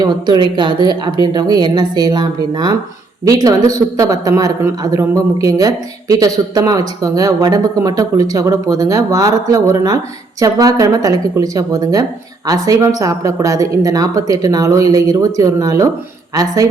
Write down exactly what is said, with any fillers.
ஒத்துழைக்காது அப்படின்றவங்க என்ன செய்யலாம் அப்படின்னா, வீட்டில் வந்து சுத்த பத்தமாக இருக்கணும். அது ரொம்ப முக்கியங்க. வீட்டை சுத்தமாக வச்சுக்கோங்க. உடம்புக்கு மட்டும் குளிச்சா கூட போதுங்க. வாரத்தில் ஒரு நாள் செவ்வாய்க்கிழமை தலைக்கு குளிச்சா போதுங்க. அசைவம் சாப்பிடக்கூடாது. இந்த நாற்பத்தி எட்டு நாளோ இல்லை இருபத்தி ஒரு நாளோ அசைவம்